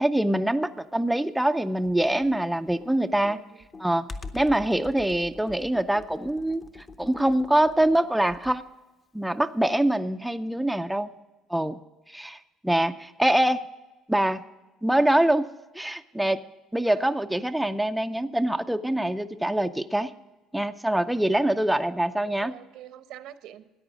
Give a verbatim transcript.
Thế thì mình nắm bắt được tâm lý đó thì mình dễ mà làm việc với người ta. Ờ, nếu mà hiểu thì tôi nghĩ người ta cũng cũng không có tới mức là không mà bắt bẻ mình hay như thế nào đâu. Ồ, nè, ê ê, bà mới nói luôn. Nè, bây giờ có một chị khách hàng đang đang nhắn tin hỏi tôi cái này, tôi, tôi trả lời chị cái nha. Xong rồi cái gì lát nữa tôi gọi lại bà sau nha. Ok, không sao, nói chuyện.